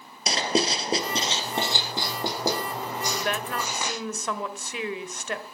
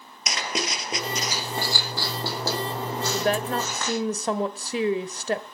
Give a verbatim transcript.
Did that not seem somewhat serious step